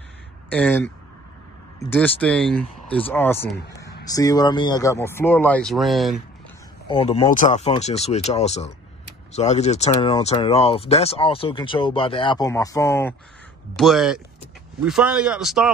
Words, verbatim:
And this thing is awesome. See what I mean? I got my floor lights ran on the multi-function switch also. So I can just turn it on, turn it off. That's also controlled by the app on my phone. But we finally got the Star